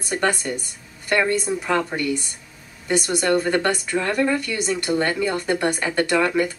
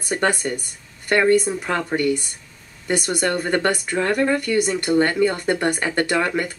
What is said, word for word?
buses, ferries and properties. This was over the bus driver refusing to let me off the bus at the Dartmouth